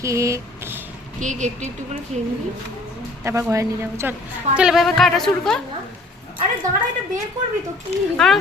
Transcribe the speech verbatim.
Cake cake একটু একটু করে খেয়ে নিবি, তারপর ঘরে নিয়ে যাবো। চল চল এবার কাটা শুরু কর। আরে দাঁড়া, এটা বের করবি তো কি?